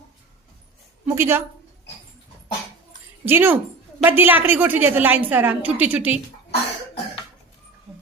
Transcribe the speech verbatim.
મૂકી દો. જીનું બધી લાકડી ગોઠવી દે તો લાઈન સર આમ છૂટી છૂટી.